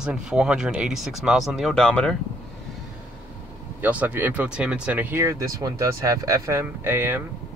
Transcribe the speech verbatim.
four hundred eighty-six miles on the odometer. You also have your infotainment center here. This one does have F M, A M,